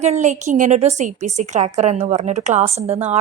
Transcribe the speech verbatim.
ിലേക്ക് ഇങ്ങനെ ഒരു C P C cracker എന്ന് പറഞ്ഞൊരു ക്ലാസ് ഉണ്ട്.